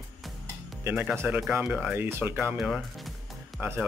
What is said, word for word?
tiene que hacer el cambio, ahí hizo el cambio, ¿eh? Hacia